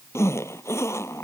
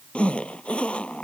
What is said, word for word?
(no speech)